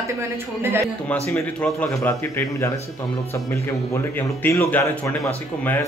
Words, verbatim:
मैंने छोड़ने जाए तो मासी मेरी थोड़ा थोड़ा घबराती है ट्रेन में जाने से, तो हम लोग सब मिलके उनको बोले कि हम लोग तीन लोग जा रहे हैं छोड़ने मासी को, मैं